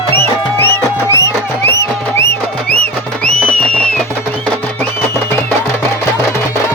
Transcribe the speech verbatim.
(no speech)